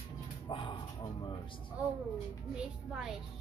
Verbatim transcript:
Oh, almost. Oh, missed by a